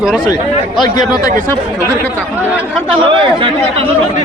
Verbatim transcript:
Dorosoi. Oh, dia nota kisah, sopir ketak.